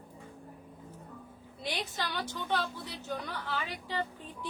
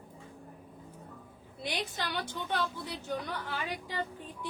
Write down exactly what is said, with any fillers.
next আমার ছোট আপুদের জন্য আর একটা প্রীতি